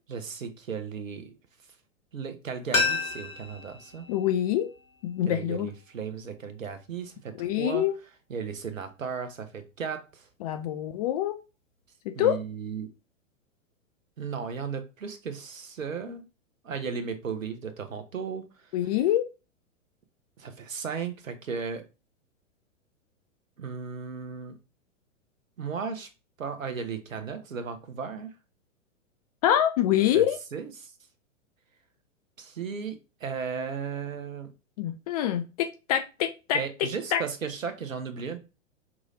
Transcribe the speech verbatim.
Je sais qu'il y a les... Le Calgary, c'est au Canada, ça. Oui. Ben il y a là. Les Flames de Calgary, ça fait oui. trois. Il y a les Sénateurs, ça fait quatre. Bravo. C'est tout? Puis... Non, il y en a plus que ça. Ah, il y a les Maple Leafs de Toronto. Oui. Ça fait cinq. Fait que... Hum... Moi, je pense... Ah, il y a les Canucks de Vancouver. Ah, oui. Ça fait six. Puis, euh... mm-hmm. tic-tac, tic-tac, ben, tic-tac. Juste parce que je sens que j'en oublie une.